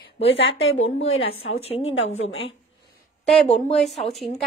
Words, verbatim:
Với giá T bốn mươi là sáu mươi chín nghìn đồng dùm em. T bốn mươi sáu mươi chín k.